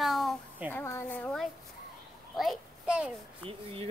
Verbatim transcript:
No, yeah. I want to wait, wait there. You, you